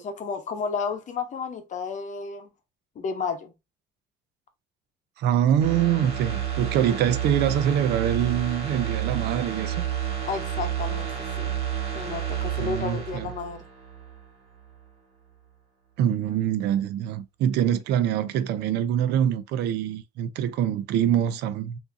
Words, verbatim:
O sea, como, como la última semanita de, de mayo. Ah, ok. Porque ahorita este irás a celebrar el, el Día de la Madre y eso. Ah, exactamente, sí. Sí, me toca celebrar Mm, el Día de la ok. Madre. Mm, ya, ya, ya. ¿Y tienes planeado que también alguna reunión por ahí entre con primos, am-